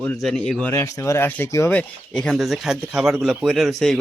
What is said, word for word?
জানি এই ঘরে আসতে পারে, আসলে কি হবে এখান থেকে যে খাদ্য খাবারগুলো পড়ে রয়েছে